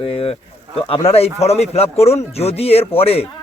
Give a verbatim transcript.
তো আপনারা এই ফর্মই ফিল আপ করুন। যদি এর পরে